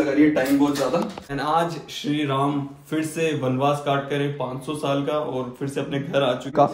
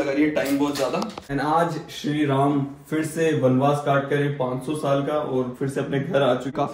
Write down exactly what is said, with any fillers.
करिए, टाइम बहुत ज्यादा। एंड आज श्री राम फिर से वनवास काट कर पाँच सौ साल का और फिर से अपने घर आ चुका।